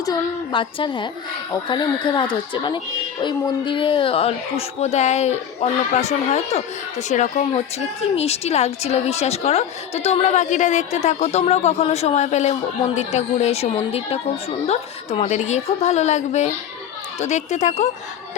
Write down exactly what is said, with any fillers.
জন বাচ্চার হ্যাঁ ওখানে মুখে ভাত হচ্ছে, মানে ওই মন্দিরে পুষ্প দেয়, অন্নপ্রাশন হয় তো তো সেরকম হচ্ছিলো, কি মিষ্টি লাগছিল বিশ্বাস করো। তো তোমরা বাকিটা দেখতে থাকো, তোমরাও কখনো সময় পেলে মন্দিরটা ঘুরে এসো, মন্দিরটা খুব সুন্দর, তোমাদের গিয়ে খুব ভালো লাগবে, তো দেখতে থাকো।